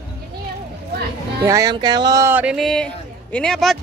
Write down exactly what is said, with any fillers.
Ini ayam kelor ini ini apa?